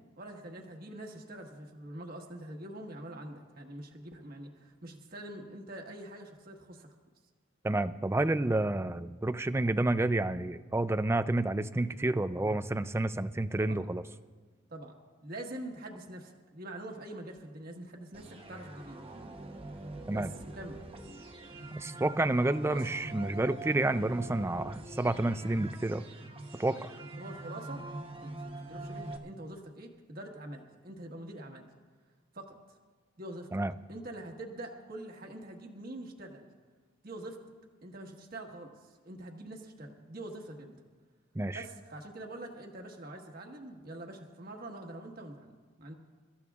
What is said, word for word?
ولا هتجيب ناس تشتغل في البرمجه اصلا، انت هتجيبهم يعملوا عندك، يعني مش هتجيب يعني مش هتستخدم انت اي حاجه شخصيه تخصك خالص. تمام. طب هل ال- الدروب شيبنج ده مجال يعني اقدر ان انا اعتمد عليه سنين كتير، ولا هو مثلا سنه سنتين ترند طبعا وخلاص؟ طبعا لازم تحدث نفسك، دي معلومه في اي مجال في الدنيا، لازم تحدث نفسك وتعرف الجديد. تمام. بس وكمل. بس اتوقع ان المجال ده مش مش بقاله كتير، يعني بقاله مثلا ع- سبع ثمان سنين بالكتير قوي اتوقع. هو الخلاصه في الدروب شيبنج انت وظيفتك ايه؟ اداره اعمال، انت هتبقى مدير اعمال فقط، دي وظيفتك، تمام. انت اللي هتبدا كل حاجه، انت هتجيب مين يشتغل، دي وظيفتك، انت مش هتشتغل خالص، انت هتجيب ناس تشتغل، دي وظيفتك انت. ماشي. بس فعشان كده بقول لك انت يا باشا لو عايز تتعلم يلا يا باشا في مره نقعد انا وانت ونتعلم.